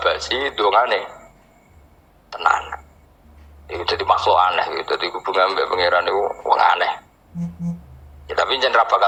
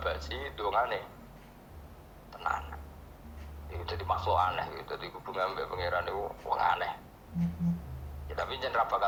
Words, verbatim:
basi dongane tenan. Itu jadi makhluk aneh, itu jadi hubungan mbek pangeran itu wong aneh. Ya, tapi jangan bakal